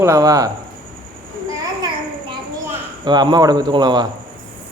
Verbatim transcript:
தூங்கலாம் வா, அம்மா கூட போய் தூங்கலாம் வா.